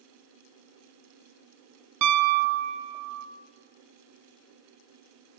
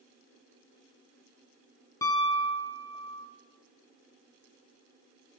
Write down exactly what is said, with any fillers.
(no speech)